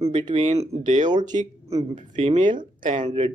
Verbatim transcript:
between day-old chick female and